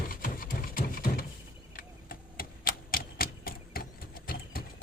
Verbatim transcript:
(no speech)